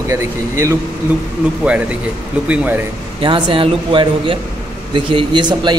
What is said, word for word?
क्या देखिए ये लूप लूप लूप वायर है, देखिए लूपिंग वायर है, यहाँ से यहाँ लूप वायर हो गया। देखिए ये सप्लाई